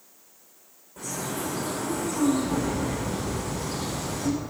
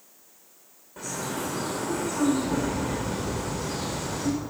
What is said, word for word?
(no speech)